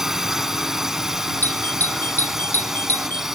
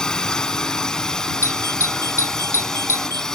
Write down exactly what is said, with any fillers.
(no speech)